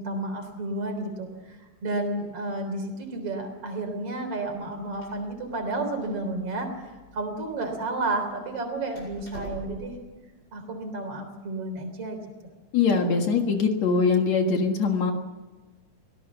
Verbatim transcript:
Minta maaf duluan gitu, dan, eee, di situ juga akhirnya kayak maaf-maafan gitu padahal sebenarnya kamu tuh nggak salah, tapi kamu kayak berusaha, "Ya udah deh, aku minta maaf duluan aja," gitu. Iya, biasanya kayak gitu yang diajarin sama